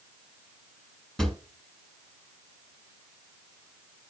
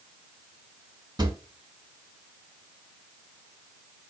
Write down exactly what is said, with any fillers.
(no speech)